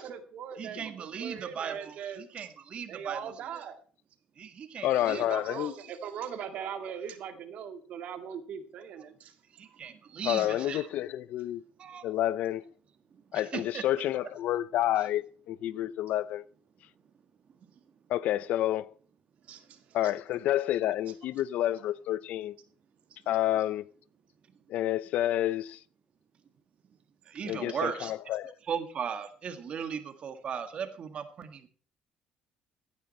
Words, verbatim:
He can't believe the Bible. He can't believe the Bible. He, he can't hold on, hold on. If I'm wrong about that, I would at least like to know so that I won't keep saying it. He can't believe hold on, it. Let me get to Hebrews eleven. I'm just searching up the word died in Hebrews eleven. Okay, so, all right, so it does say that in Hebrews eleven, verse thirteen. Um, and it says... Even worse, before five. It's literally before five. So that proves my point even